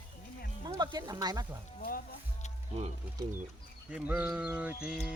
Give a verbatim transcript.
มึงมากินทำไมมาถั่วอืมจริงจิ้มเลยจี